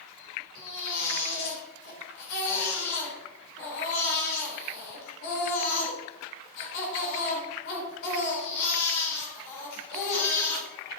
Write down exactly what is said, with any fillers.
(no speech)